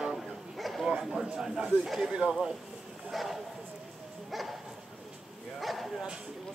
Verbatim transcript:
Ich geh wieder rein.